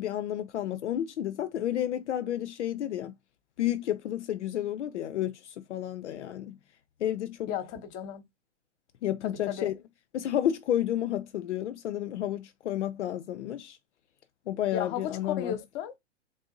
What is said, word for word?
bir anlamı kalmaz. Onun için de zaten öyle yemekler böyle şeydir ya. Büyük yapılırsa güzel olur ya, ölçüsü falan da yani. Evde çok Ya tabii canım. Tabii yapılacak şey. tabii. Mesela havuç koyduğumu hatırlıyorum. Sanırım havuç koymak lazımmış. O Ya bayağı bir havuç ana. koyuyorsun.